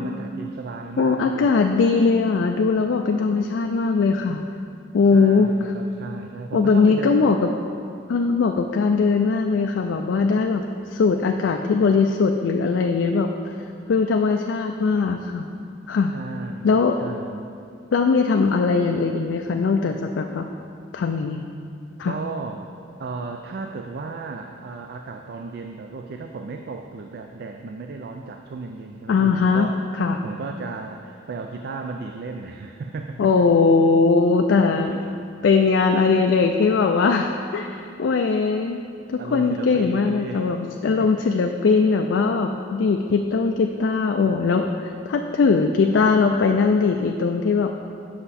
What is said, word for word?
อากาศเย็นสบายโอ้มากอากาศดีเลยอ่ะดูแล้วแบบเป็นธรรมชาติมากเลยค่ะโอ้ใช่ครับใช่ใช่ผโอ้แบบนี้มชอบไปเดิก็เหมาะกับนเออเหมาะกับการเดินมากเลยค่ะแบบว่าได้แบบสูดอากาศที่บริสุทธิ์หรืออะไรอย่างเงี้ยแบบฟิลธรรมชาติมากค่ะค่ะใช่แล้วใช่แล้วมีทำอะไรอย่างอื่นอีกไหมคะนอกจากจะแบบแบบทำอย่างนี้ค่ะก็เอ่อถ้าเกิดว่าอ่าอากาศตอนเย็นแบบโอเคถ้าฝนไม่ตกหรือแบบแดดมันไม่ได้ร้อนจัดช่วงเย็นๆใช่ไหมอ่าฮะผมก็ค่ะผมก็จะไปเอากีตาร์มาดีดเล่น โอ้แต่เป็นงานอดิเรกที่แบบว่าโอ้ยทุกคนอารมณ์ศิลเก่งปินมากเลยนะพี่ ค่ะแบบอารมณ์ศิลปินแบบว่าแบบดีดกีตาร์กีตาร์โอ้แล้วถ้าถือกีตาร์เราไปนั่งดีดอีตรงที่แบบ